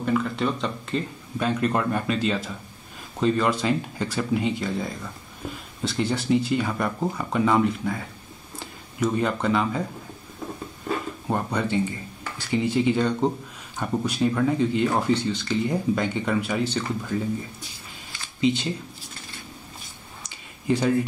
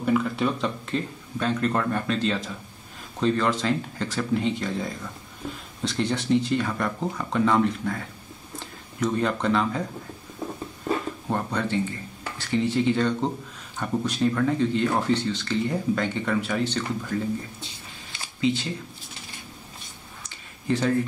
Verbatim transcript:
Open करते वक्त आपके बैंक रिकॉर्ड में आपने दिया था, कोई भी और साइन एक्सेप्ट नहीं किया जाएगा। उसके जस्ट नीचे यहाँ पे आपको आपका नाम लिखना है, जो भी आपका नाम है वो आप भर देंगे। इसके नीचे की जगह को आपको कुछ नहीं भरना है क्योंकि ये ऑफिस यूज़ के लिए है, बैंक के कर्मचारी इसे खुद भर लेंगे। पीछे ये सारी